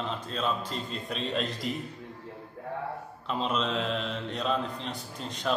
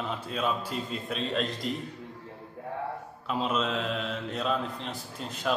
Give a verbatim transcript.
قناة إيراب تي في ثري اتش دي، قمر الإيراني اثنين وستين شرق.